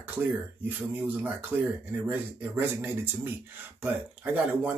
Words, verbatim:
clearer. You feel me? It was a lot clearer, and it res it resonated to me. But I got it one